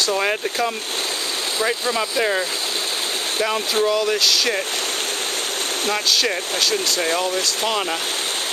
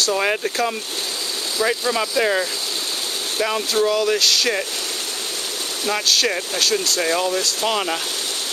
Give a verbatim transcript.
So I had to come right from up there down through all this shit. Not shit, I shouldn't say, all this fauna.